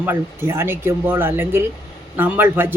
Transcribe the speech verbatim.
നമ്മൾ ധ്യാനിക്കുമ്പോൾ അല്ലെങ്കിൽ നമ്മൾ ഭജി